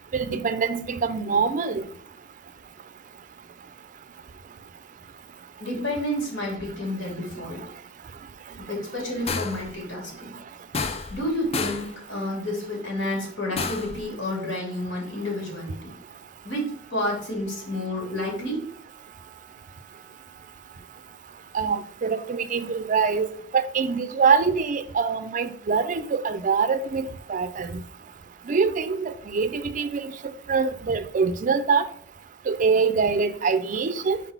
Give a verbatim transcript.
Will dependence become normal? Dependence might become their default, especially for multitasking. Do you think uh, this will enhance productivity or drain human individuality? Which part seems more likely? Uh, productivity will rise, but individuality uh, might blur into algorithmic patterns. Do you think the creativity will shift from the original thought to A I guided ideation?